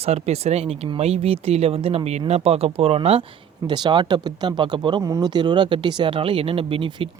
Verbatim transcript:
Sir பேசுகிறேன். இன்றைக்கி my we த்ரீல வந்து நம்ம என்ன பார்க்க போகிறோன்னா இந்த ஷார்ட்டை பற்றி தான் பார்க்க போகிறோம். முந்நூற்றி இருபது ரூபா கட்டி சேர்றனால என்னென்ன பெனிஃபிட்